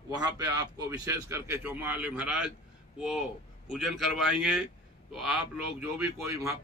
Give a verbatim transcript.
वहाँ पे आपको विशेष करके चौमा वाले महाराज वो पूजन करवाएंगे। तो आप लोग जो भी कोई वहाँ